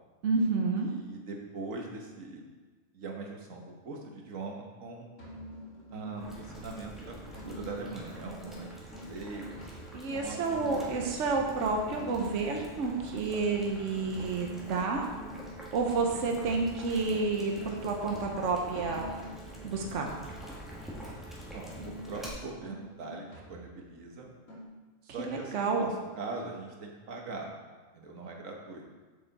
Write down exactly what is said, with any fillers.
Uhum. E depois desse e é uma junção do curso de idioma com, hã, o ensinamento da cultura da Alemanha, né, o momento de museu, E com a isso é o isso é o próprio governo que ele dá, ou você tem que, por tua conta própria, buscar? Então, o próprio governo dá, ele disponibiliza, Que só que assim, no legal. nosso caso, a gente tem que pagar, entendeu, não é gratuito.